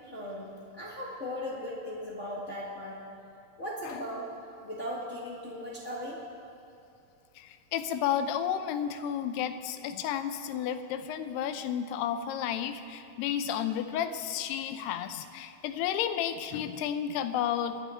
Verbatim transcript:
Um, I have heard good things about that one. What's it about? Without giving too much away? It's about a woman who gets a chance to live different versions of her life based on regrets she has. It really makes you think about